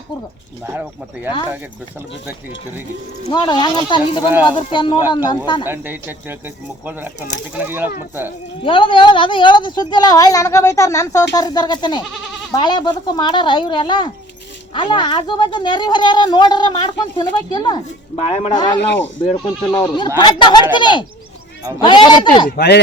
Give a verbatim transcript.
ನೋಡು ಹೆಂಗಂತ ಇಲ್ಲಿ ಬಂದು ಅದರ್ತೇನ್ ನೋಡೋಣ ಅಂತ ಮುಕ್ಕೊಂಡ್ರೆ ಹೇಳೋದು ಹೇಳೋದು ಅದು ಹೇಳೋದು ಸುದ್ದಿ ಇಲ್ಲ. ಹೊಳ್ಳಿ ನನಗ ಬೈತಾರ ನನ್ನ ಸಂಸಾರ ಇದ್ದಾರ್ಗತ್ತೇನೆ ಬಾಳೆ ಬದುಕು ಮಾಡಾರ ಇವ್ರೆಲ್ಲ. ಅಲ್ಲ ಆಜು ಬಾಜು ನೆರಿ ಹೊರ್ಯಾರ ನೋಡ್ರ ಮಾಡ್ಕೊಂಡ್ ತಿನ್ಬೇಕಿಲ್ಲ. ಬಾಳೆ ಮಾಡಾರ ನಾವು ಬೇಡ್ಕೊಂಡ್ ತಿನ್ನೋರು ಹೊಡ್ತೀನಿ.